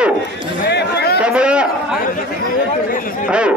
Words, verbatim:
त्यामुळं हो